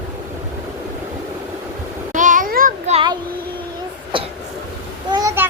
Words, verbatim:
hello guys, তোমরা